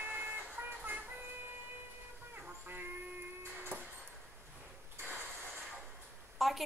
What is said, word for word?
I can